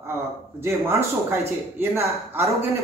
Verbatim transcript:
જે માણસો ખાય છે એના આરોગ્યને